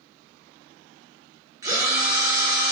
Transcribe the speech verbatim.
(no speech)